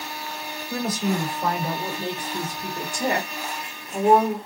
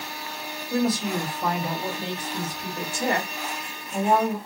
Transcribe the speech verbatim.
We must either find out what makes these people tick, or